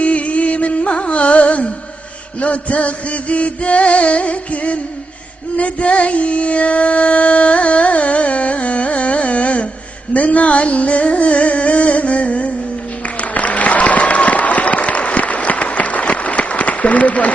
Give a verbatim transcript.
من معاه لو تاخذ يديك نديا بنعلمك.